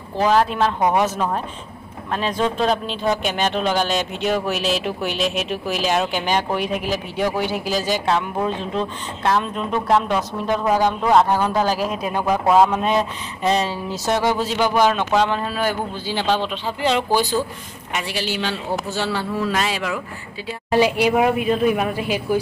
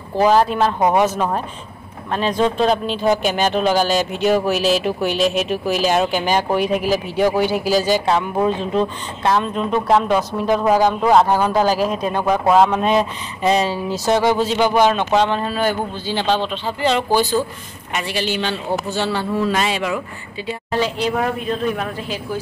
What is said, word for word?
কোৱাত ইমান সহজ নহয় মানে য'ত ত'ত আপুনি ধৰক কেমেৰাটো লগালে ভিডিঅ' কৰিলে এইটো কৰিলে সেইটো কৰিলে আৰু কেমেৰা কৰি থাকিলে ভিডিঅ' কৰি থাকিলে যে কামবোৰ যোনটো কাম যোনটো কাম দহ মিনিটত হোৱা কামটো আধা ঘণ্টা লাগে সেই তেনেকুৱা কৰা মানুহে নিশ্চয়কৈ বুজি পাব আৰু নকৰা মানুহেনো এইবোৰ বুজি নাপাব তথাপিও আৰু কৈছোঁ আজিকালি ইমান অবুজন মানুহ নাই বাৰু তেতিয়াহ'লে এইবাৰৰ ভিডিঅ'টো ইমানতে শেষ কৰিছোঁ